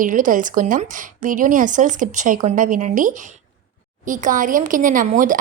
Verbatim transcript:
వీడియోలో తెలుసుకుందాం. వీడియోని అస్సలు స్కిప్ చేయకుండా వినండి. ఈ కార్యం కింద నమోదు